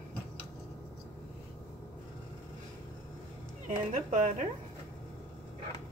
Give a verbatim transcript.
And the butter.